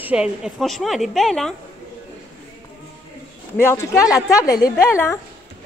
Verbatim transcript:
Elle, et franchement, elle est belle, hein. Mais en tout cas, la table, elle est belle, hein.